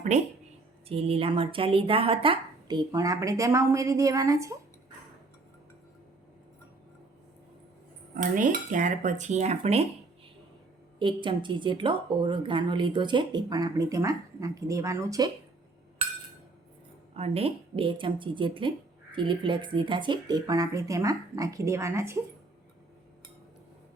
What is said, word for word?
આપણે જે લીલા મરચાં લીધા હતા તે પણ આપણે તેમાં ઉમેરી દેવાના છે અને ત્યાર પછી આપણે એક ચમચી જેટલો ઓરેગાનો લીધો છે તે પણ આપણે તેમાં નાખી દેવાનું છે અને બે ચમચી જેટલી ચીલી ફ્લેક્સ લીધા છે તે પણ આપણે તેમાં નાખી દેવાના છે